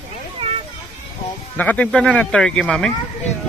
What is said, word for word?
Nakatim ka na ng turkey, mami?